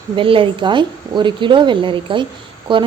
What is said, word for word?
வெள்ளரிக்காய் ஒரு கிலோ வெள்ளரிக்காய்